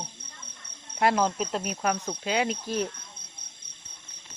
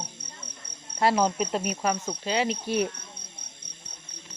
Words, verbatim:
ถ้านอนเป็นจะมีความสุขแท้นิกกี้